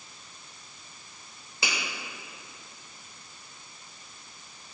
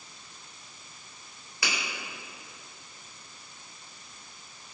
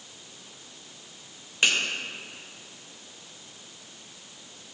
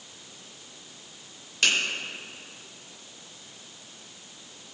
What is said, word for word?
(no speech)